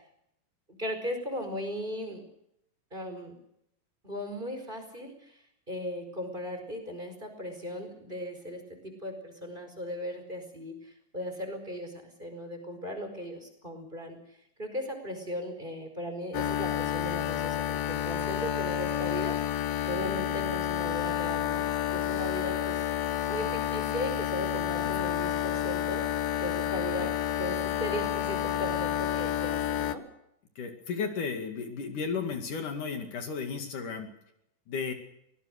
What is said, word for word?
Creo que es como muy, am, como muy fácil, eh, compararte y tener esta presión de ser este tipo de personas, o de verte así, o de hacer lo que ellos hacen, o de comprar lo que ellos compran. Creo que esa presión, eh, para mí, esa es la presión de las redes sociales, porque al siempre tener esta vida, obviamente no es una vida real, es una vida, pues, muy ficticia y que solo comparten el diez por ciento, pues, esta vida, pues, este diez por ciento es perfecto que que hacen, ¿no? Que fíjate, bi bi bien lo mencionas, ¿no? Y en el caso de Instagram, de